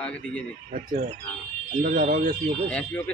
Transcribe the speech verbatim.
आगे दीजिए जी। अच्छा, अंदर जा रहा होगा एसपी ऑफिस? SP office